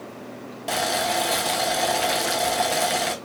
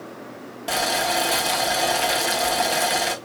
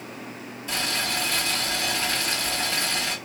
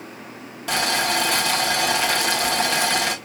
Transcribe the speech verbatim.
(no speech)